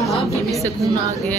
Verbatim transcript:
अभी भी सुकून आ गया।